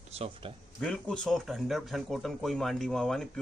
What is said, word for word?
Soft है, बिल्कुल soft, hundred percent cotton, कोई मांडी मावा नहीं।